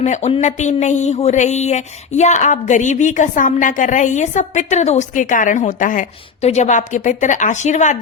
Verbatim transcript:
में उन्नति नहीं हो रही है या आप गरीबी का सामना कर रहे हैं, ये सब पितृ दोष के कारण होता है। तो जब आपके पितृ आशीर्वाद